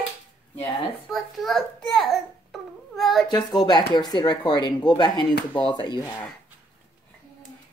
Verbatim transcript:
Yes. But look at the... Just go back here, still recording. Go back and use the balls that you have.